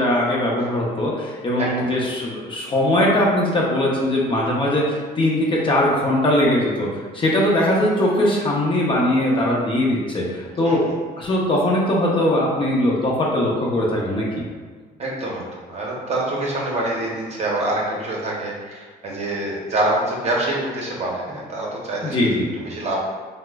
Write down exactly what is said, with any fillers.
আগে ব্যবহার হতো এবং যে স সময়টা আপনি যেটা বলেছেন যে মাঝে, মাঝে তিন থেকে চার ঘন্টা লেগে যেত। সেটা তো দেখা যায় চোখের সামনেই বানিয়ে তারা দিয়ে দিচ্ছে। তো আসলে তখনই তো হয়তো আপনি ল তফাৎটা লক্ষ্য করে থাকেন নাকি? একদম, একদম। আ তারা চোখের সামনে বানিয়ে দিয়ে দিচ্ছে। আবার আরেকটা বিষয় থাকে যে যারা হচ্ছে ব্যবসায়িক উদ্দেশ্যে বানায়, হ্যাঁ? তারা তো চায় যে জি, জি। একটু বেশি লাভ